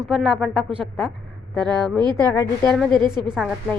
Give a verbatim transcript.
पण आपण टाकू शकता. तर मी इथे काय डिटेलमध्ये रेसिपी सांगत नाही.